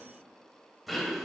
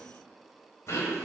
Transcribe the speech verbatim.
(no speech)